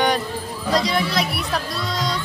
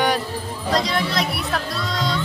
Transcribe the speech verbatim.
Baju Roni lagi stop dulu.